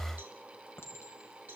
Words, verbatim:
(no speech)